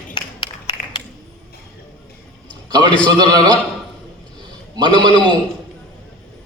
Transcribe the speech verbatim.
కాబట్టి సోదరులారా, మన మనము